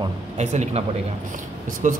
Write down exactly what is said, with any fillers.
ऐसे लिखना पड़ेगा इसको।